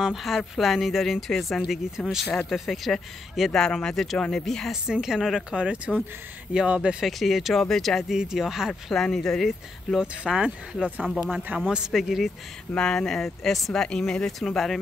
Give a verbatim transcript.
هم هر پلانی دارین توی زندگیتون، شاید به فکر یه درآمد جانبی هستین کنار کارتون یا به فکر یه جاب جدید یا هر پلانی دارید، لطفاً لطفاً با من تماس بگیرید. من اسم و ایمیلتون رو برای